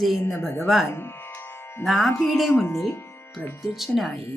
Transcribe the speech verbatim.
ചെയ്യുന്ന ഭഗവാൻ നാഭിയുടെ മുന്നിൽ പ്രത്യക്ഷനായി.